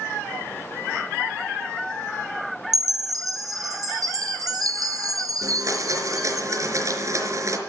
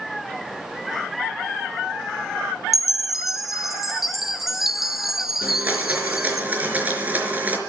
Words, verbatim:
(no speech)